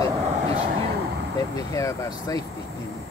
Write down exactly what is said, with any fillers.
The issue that we have our safety in